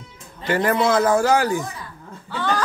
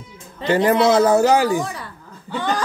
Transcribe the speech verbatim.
Tenemos a la Odali.